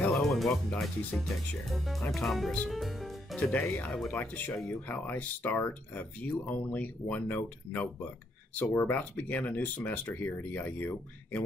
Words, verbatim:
Hello and welcome to I T C TechShare. I'm Tom Grissom. Today I would like to show you how I start a view-only OneNote notebook. So we're about to begin a new semester here at E I U, and